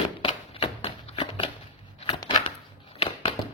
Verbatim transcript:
(no speech)